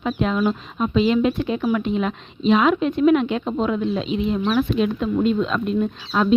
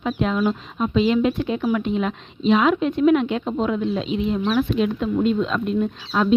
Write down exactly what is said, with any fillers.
காத்தியாகணும். அப்போ என் பேச்சை கேட்க மாட்டீங்களா? யார் பேச்சுமே நான் கேட்க போகிறதில்ல, இது என் மனசுக்கு எடுத்த முடிவு அப்படின்னு அபி